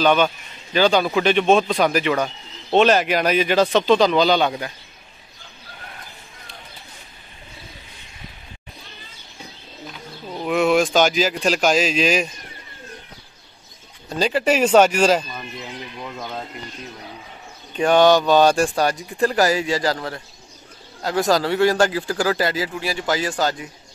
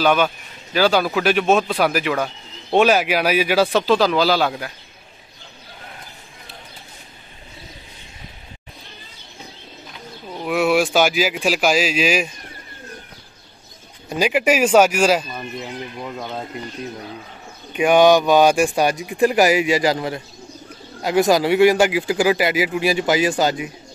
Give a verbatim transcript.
अलावा जो तुहानू खुडे चो बहुत पसंद है जोड़ा वो लैके आना जी, जो सब तो तुहानू वाला लगता है। उस्ताद जी कितने लकाए ये नहीं कट्टे जी उस्ताद जी जरा? हाँ जी हाँ जी बहुत ज़्यादा कीमती भाई। क्या बात है उस्ताद जी, कितने लकाए जी जानवर? अगर सानू भी कोई इनका गिफ्ट करो टैडिया टूडियां च पाइए उस्ताद जी।